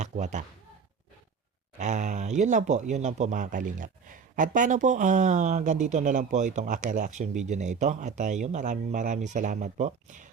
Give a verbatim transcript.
Akwata. Ah, uh, yun lang po, yun lang po mga kalingap. At paano po, uh, hanggang dito na lang po itong aking reaction video na ito. At uh, yun, maraming maraming salamat po